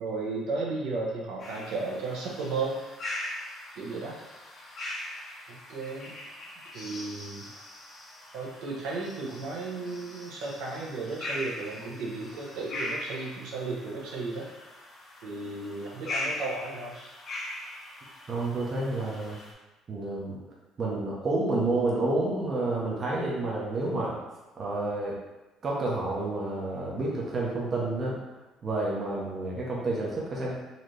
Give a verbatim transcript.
Rồi tới bây giờ thì họ tài trợ cho Super Bowl kiểu vậy đó. Ok. Thì tôi, tôi thấy tôi nói sơ khái về website rồi cũng tìm hiểu có kỹ về website, sơ lược về website đó. Thì không biết anh có câu hỏi nào không? Tôi thấy là mình uống mình mua mình uống mình thấy, nhưng mà nếu mà uh, có cơ hội mà biết được thêm thông tin đó về mà cái công ty sản xuất cái